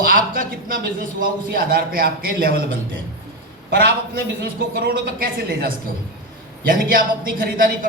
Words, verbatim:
तो आपका कितना बिजनेस हुआ उसी आधार पे आपके लेवल बनते हैं। पर आप अपने बिजनेस को करोड़ों तक कैसे ले जा सकते हो? यानी कि आप अपनी खरीदारी